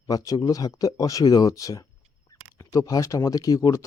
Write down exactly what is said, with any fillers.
বাচ্চাগুলো থাকতে অসুবিধা হচ্ছে। তো ফার্স্ট আমাদের কী করতে